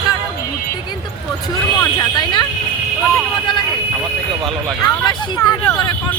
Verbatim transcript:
ঘুরতে কিন্তু প্রচুর মজা, তাই না? তোমার থেকে মজা লাগে? আমার থেকে ভালো লাগে। আমার শীতের ভিতরে কোন